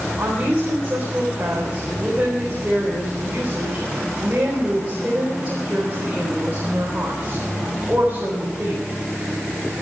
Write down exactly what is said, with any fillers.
On these successful paths, with an experience and usage, men move steadily to serve the enemy with their hearts, or so we think.